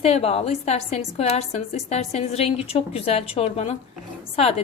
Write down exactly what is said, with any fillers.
İsteğe bağlı, isterseniz koyarsanız, isterseniz rengi çok güzel çorbanın. Sade